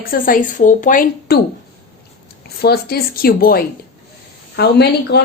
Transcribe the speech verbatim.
Exercise four point two. First is cuboid. How many